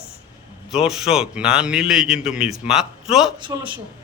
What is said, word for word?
দর্শক না নিলেই কিন্তু মিস, মাত্র ষোলোশো।